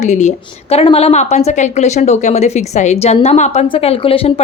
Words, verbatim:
लागलेली आहे, कारण मला मापांचं कॅल्क्युलेशन डोक्यामध्ये फिक्स आहे. ज्यांना मापांचं कॅल्क्युलेशन